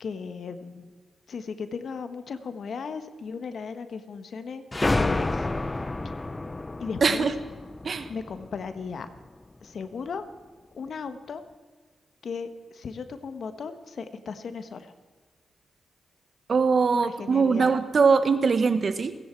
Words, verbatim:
que sí, sí, que tenga muchas comodidades y una heladera que funcione por horas. Y después me compraría seguro un auto que si yo toco un botón se estacione solo. Una O como un genialidad. auto inteligente, ¿sí?